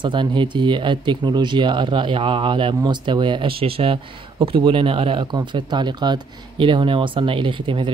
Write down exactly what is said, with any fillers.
هذه التكنولوجيا الرائعة على مستوى الشاشة. اكتبوا لنا آراءكم في التعليقات. إلى هنا وصلنا إلى ختام هذا